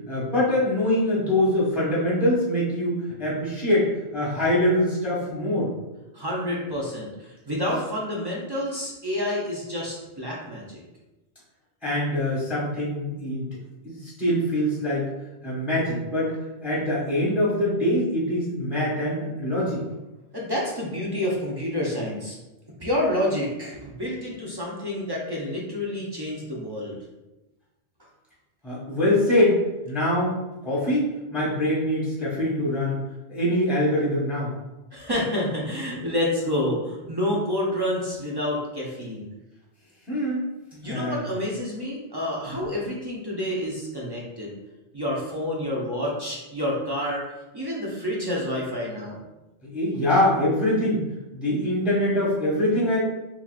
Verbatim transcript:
Uh, but uh, knowing those fundamentals make you appreciate uh, high level stuff more. one hundred percent. Without fundamentals, A I is just black magic. And uh, something it still feels like uh, magic, but at the end of the day it is math and logic. And that's the beauty of computer science. Pure logic built into something that can literally change the world. Uh, well said. Now coffee, my brain needs caffeine to run any algorithm now. Let's go. No code runs without caffeine. Hmm. You know Uh, what amazes me? Uh, how everything today is connected. Your phone, your watch, your car, even the fridge has Wi Fi now. yeah, everything, the internet of everything, I